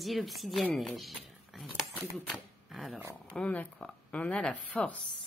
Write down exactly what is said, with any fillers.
L'obsidienne neige. Allez, s'il vous plaît. Alors, on a quoi? On a la force.